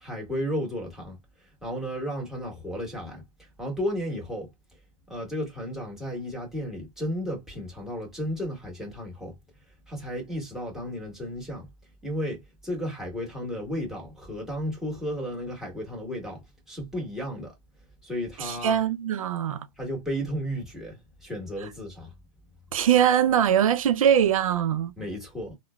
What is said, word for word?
海龟肉做的汤，然后呢让船长活了下来。然后多年以后，呃，这个船长在一家店里真的品尝到了真正的海鲜汤以后，他才意识到当年的真相，因为这个海龟汤的味道和当初喝的那个海龟汤的味道是不一样的，所以他天呐，他就悲痛欲绝，选择了自杀。天呐，原来是这样。没错。